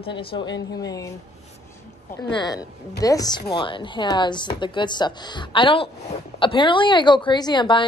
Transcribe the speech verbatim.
It's so inhumane. And then this one has the good stuff. I don't, apparently I go crazy on buying